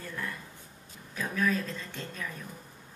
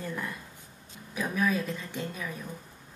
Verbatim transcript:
一来，表面也给它点点油。